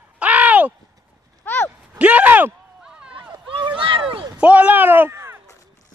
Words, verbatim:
Oh! Oh! Get him! Forward lateral! Forward lateral!